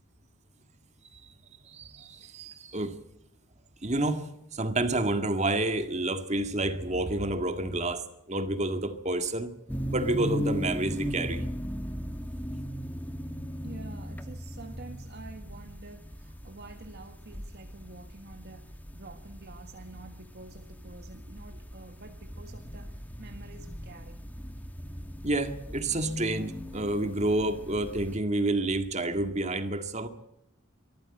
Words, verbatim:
Uh, you know, sometimes I wonder why love feels like walking on a broken glass, not because of the person, but because of the memories we carry. Yeah, it's just sometimes I wonder why the love feels like a walking on the broken glass and not because of the person, not uh, but because of the memories we carry. Yeah, it's so strange. Uh, we grow up uh, thinking we will leave childhood behind, but some